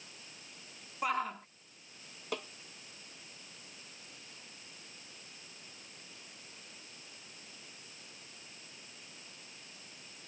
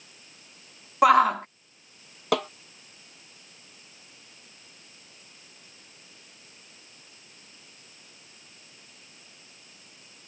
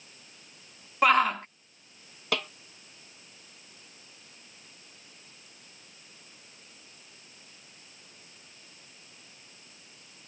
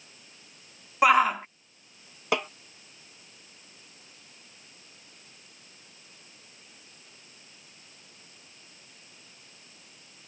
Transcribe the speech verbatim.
Fuck!